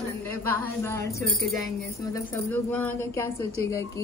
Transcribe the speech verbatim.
बाहर बाहर छोड़ के जाएंगे, मतलब सब लोग वहाँ का क्या सोचेगा कि